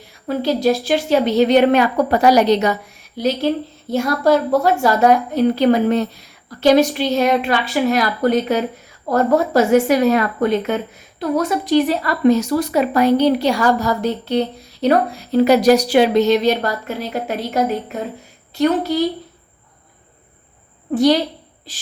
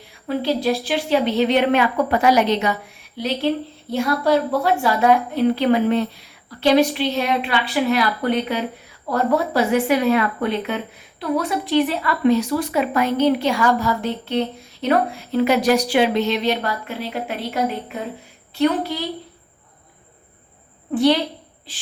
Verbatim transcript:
उनके जेस्चर्स या बिहेवियर में आपको पता लगेगा। लेकिन यहाँ पर बहुत ज़्यादा इनके मन में केमिस्ट्री है, अट्रैक्शन है आपको लेकर और बहुत पॉजिटिव हैं आपको लेकर। तो वो सब चीज़ें आप महसूस कर पाएंगे इनके हाव भाव देख के, यू नो इनका जेस्चर, बिहेवियर, बात करने का तरीका देखकर, क्योंकि ये